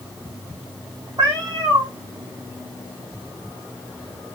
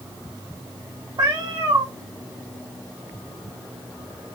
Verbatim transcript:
(no speech)